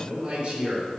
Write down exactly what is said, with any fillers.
No lights here.